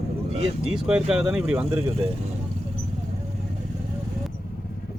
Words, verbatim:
D ஸ்கொயருக்காக தானே இப்படி வந்திருக்குது.